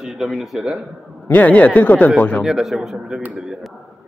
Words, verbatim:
I do minus jeden? Nie, nie, tylko ten poziom. Nie da się, musiał być do windy wjechać.